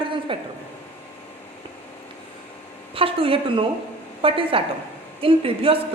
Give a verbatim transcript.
spectrum. First we have to know what is atom. In previous